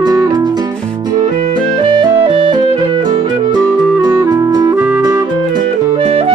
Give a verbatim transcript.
(no speech)